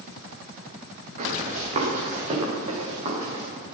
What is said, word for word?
(no speech)